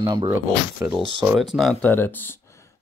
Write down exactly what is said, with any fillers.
number of old fiddles, so it's not that it's